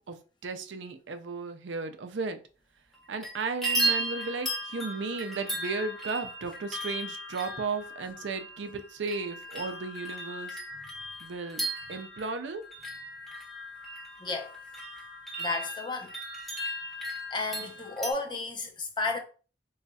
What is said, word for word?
of destiny ever heard of it. And Iron Man will be like, you mean that weird cup Doctor Strange drop off and said keep it safe or the universe will implode? Yeah, that's the one. And to all these, Spider